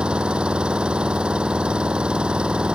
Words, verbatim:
(no speech)